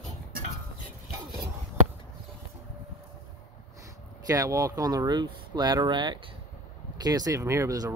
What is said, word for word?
Catwalk on the roof, ladder rack. Can't see it from here, but there's a